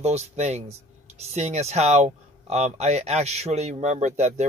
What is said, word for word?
those things, seeing as how um, I actually remembered that there